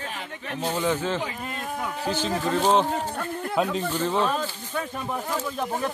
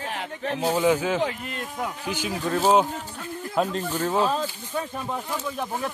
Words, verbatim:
엄마 몰라서 피싱 그리고 한딩 그리고